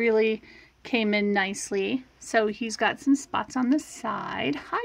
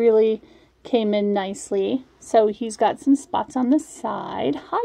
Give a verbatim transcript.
really came in nicely. So he's got some spots on the side. Hi.